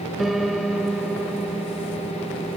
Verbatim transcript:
(no speech)